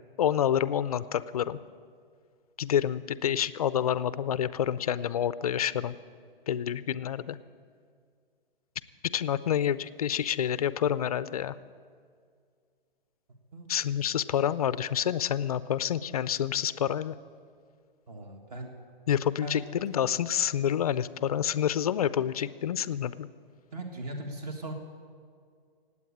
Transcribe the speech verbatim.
Onu alırım, ondan takılırım. Giderim bir değişik adalar madalar yaparım kendime, orada yaşarım belli bir günlerde. Bütün aklına gelebilecek değişik şeyleri yaparım herhalde ya. Sınırsız param var, düşünsene sen ne yaparsın ki yani sınırsız parayla. Aa, ben ben Yapabileceklerin de aslında sınırlı, hani paran sınırsız ama yapabileceklerin sınırlı. değil mi? Dünyada bir süre sonra